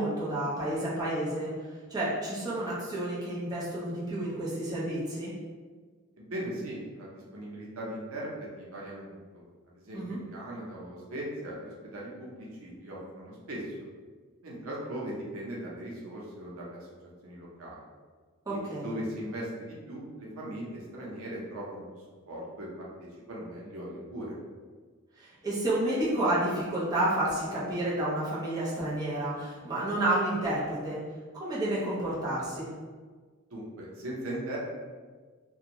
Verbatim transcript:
molto da paese a paese? Cioè, ci sono nazioni che investono di più in questi servizi? Ebbene sì, la disponibilità di interpreti varia molto. Ad esempio Mh-mh. in Canada o Svezia gli ospedali pubblici li offrono spesso, mentre altrove dipende dalle risorse o dalle associazioni locali. Quindi dove Okay. si investe di più, le famiglie straniere trovano più supporto e partecipano meglio alle cure. E se un medico ha difficoltà a farsi capire da una famiglia straniera, ma non ha un interprete, come deve comportarsi? Dunque, senza interpreti